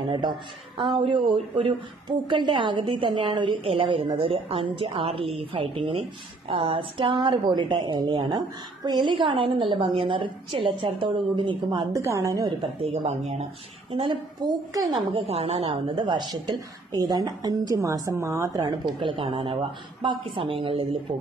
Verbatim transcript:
കേട്ടോ. ആ ഒരു ഒരു പൂക്കളുടെ ആകൃതി തന്നെയാണ് ഒരു ഇല വരുന്നത്. ഒരു അഞ്ച് ആറ് ലീഫായിട്ട് ഇങ്ങനെ സ്റ്റാർ പോലിട്ട ഇലയാണ്. അപ്പോൾ ഇല കാണാനും നല്ല ഭംഗിയാണ്. റിച്ച് ഇലച്ചരത്തോടു കൂടി നിൽക്കുമ്പോൾ അത് കാണാനും ഒരു പ്രത്യേക ഭംഗിയാണ്. എന്നാലും പൂക്കൾ നമുക്ക് കാണാനാവുന്നത് വർഷത്തിൽ ഏതാണ്ട് അഞ്ച് മാസം മാത്രമാണ് പൂക്കൾ കാണാനാവുക. ബാക്കി സമയങ്ങളിൽ ഇതിൽ